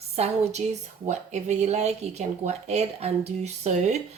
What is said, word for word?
sandwiches, whatever you like, you can go ahead and do so.